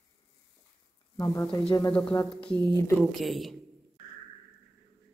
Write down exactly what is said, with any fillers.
Dobra, to idziemy do klatki drugiej.